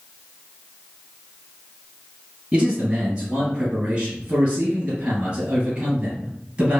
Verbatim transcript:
It is the men's one preparation for receiving the power to overcome them. The